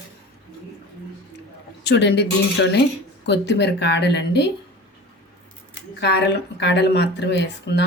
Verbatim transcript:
చూడండి, దీంట్లోనే కొత్తిమీర కాడలండి, కాడలు కాడలు మాత్రమే వేసుకుందాం.